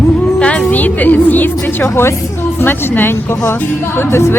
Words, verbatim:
та з'їсти чогось смачненького. Тут ось